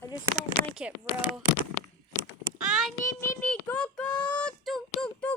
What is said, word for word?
I just don't like it, bro.